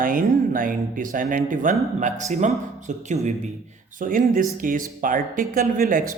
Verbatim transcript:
sin ninety, sin ninety-one maximum, so Q V B. So in this case, particle will expand